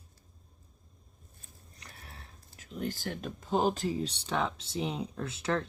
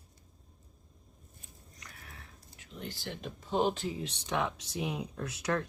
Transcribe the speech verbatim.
Julie said to pull till you stop seeing or start